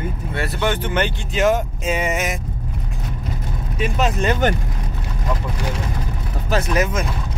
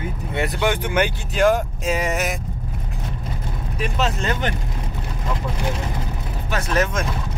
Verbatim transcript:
We're supposed to make it here at ten past eleven. Half past eleven. Half past eleven.